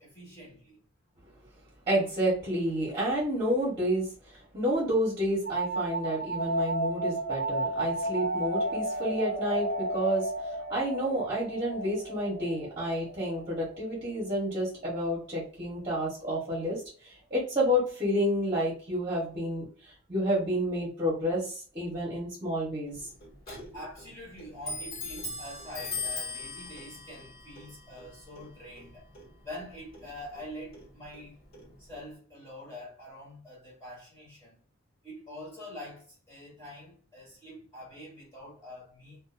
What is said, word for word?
efficiently. Exactly. And no days, no those days I find that even my mood is better. I sleep more peacefully at night because I know I didn't waste my day. I think productivity isn't just about checking tasks off a list. It's about feeling like you have been you have been made progress even in small ways. Absolutely. On the flip uh, side, uh, lazy days can feel uh, so drained. When it, uh, I let myself louder around uh, the passionation, it also likes a time uh, slip away without uh, me